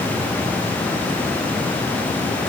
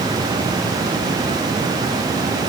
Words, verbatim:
(no speech)